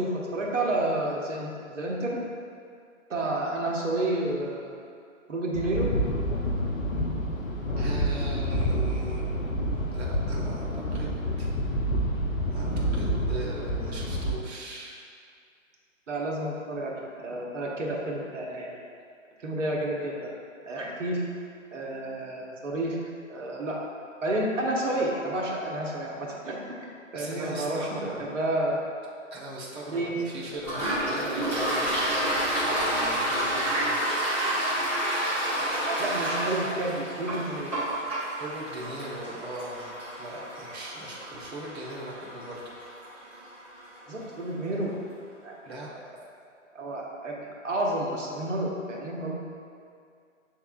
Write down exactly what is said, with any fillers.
اتفرجت على ذا انترن بتاع انا سوي روبرت دينيرو. لا اعتقد اعتقد ما شفتوش. لا لازم تتفرج عليه. آه، ده كده فيلم يعني الفيلم ده جامد جدا. آه، خفيف، آه، ظريف. آه، لا بعدين انا سوي انا بعشق انا سوي عامة. بس فاهمني، انا ما اعرفش انت مستغرب بتحبها انا مستغرب ان ليه. في فيلم هندي لا مش روبرت كافي، روبرت دينيرو. روبرت دينيرو. اه لا، مش مش مش روبرت دينيرو بحبه برضه. بالظبط روبرت دينيرو. لا هو اعظم ممثلين هوليوود، فاهمني.